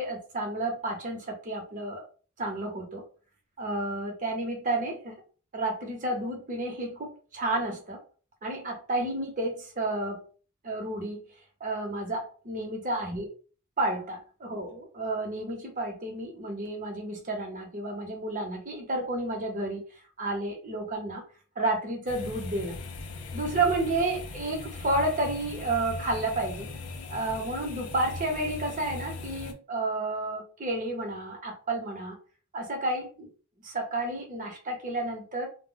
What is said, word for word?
अ, चांगलं पाचनशक्ती आपलं चांगलं होतं. अ, त्यानिमित्ताने रात्रीचं दूध पिणे हे खूप छान असतं आणि आत्ताही मी तेच अ, अ, रूढी अ, माझा नेहमीचा आहे पाळता. हो, अ, नेहमीची पाळते मी म्हणजे माझ्या मिस्टरांना किंवा माझ्या मुलांना, की इतर कोणी माझ्या घरी आले लोकांना रात्रीचं दूध देणं. दुसरं म्हणजे एक फळ तरी अ, खाल्लं पाहिजे. अ, म्हणून दुपारच्या वेळी कसं आहे ना, की अ, केळी म्हणा, ॲपल म्हणा, असं काही सकाळी नाश्ता केल्यानंतर